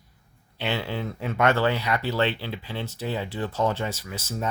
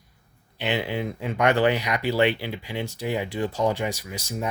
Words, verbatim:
And, and, and by the way, happy late Independence Day. I do apologize for missing that.